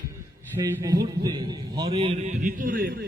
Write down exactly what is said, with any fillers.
সেই মুহূর্তে ঘরের ভিতরে